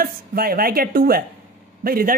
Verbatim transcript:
Y Y क्या to है भाई, रिजल्ट